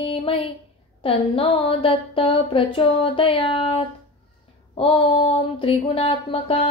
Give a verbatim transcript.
धीमहि तन्नो दत्त प्रचोदयात्। ओम त्रिगुणात्मका